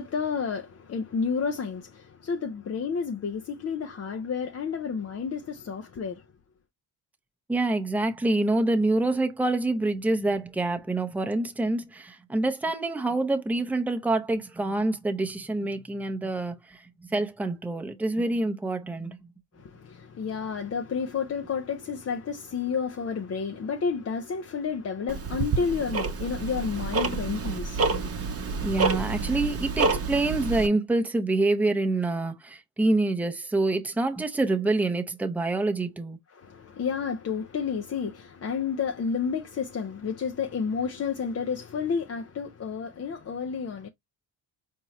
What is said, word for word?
the in neuroscience. So the brain is basically the hardware and our mind is the software. Yeah, exactly. You know, the neuropsychology bridges that gap. You know, for instance, understanding how the prefrontal cortex guards the decision making and the self control. It is very important. Yeah, the prefrontal cortex is like the C E O of our brain, but it doesn't fully develop until your you know your mind twenties. Yeah, actually, it explains the impulsive behavior in uh, teenagers. So it's not just a rebellion; it's the biology too. Yeah, totally. See, and the limbic system, which is the emotional center, is fully active. Uh, you know, early on.